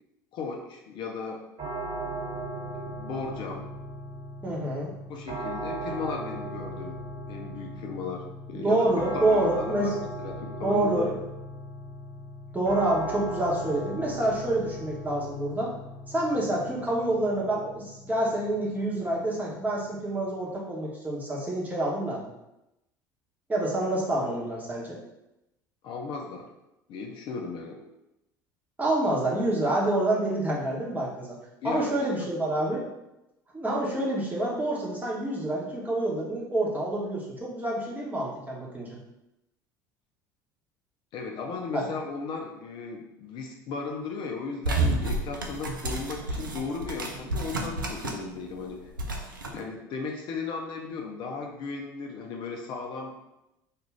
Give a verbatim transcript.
Koç ya da Borcam, Hı hı. o şekilde firmalar benim gördüğüm en büyük firmalar. Eee, ya da Türk Doğru, Hava doğru. Yolları var Mes mesela, Türk Hava Yolları. doğru. Doğru abi, çok güzel söyledin. Mesela şöyle düşünmek lazım burada. Sen mesela Türk Hava Yolları'na ben gelsen elindeki yüz lirayı desen ki ben sizin firmanıza ortak olmak istiyorum desen seni içeri alırlar mı? Ya da sana nasıl davranırlar sence? Almazlar diye düşünüyorum yani. Almazlar. yüz lira hadi oradan deli derler değil mi baktığın zaman? Ama Yani şöyle bir şey var abi. Ama şöyle bir şey var. Borsada sen yüz lirayla Türk Hava Yolları'nın ortağı olabiliyorsun. Çok güzel bir şey değil mi mantıken bakınca? evet, ama hani Bak, mesela onlar e, risk barındırıyor ya, o yüzden hani enflasyondan korunmak için doğru bir yöntem mi, ondan çok emin değilim hani. Yani demek istediğini anlayabiliyorum. Daha güvenilir, hani böyle sağlam